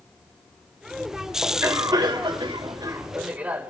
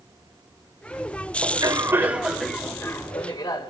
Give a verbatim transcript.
Saya kira